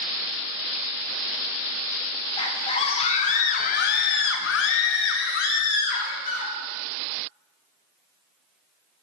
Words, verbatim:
(no speech)